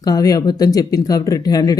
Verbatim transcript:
కావ్య అబద్ధం చెప్పింది కాబట్టి రెడ్ హ్యాండెడ్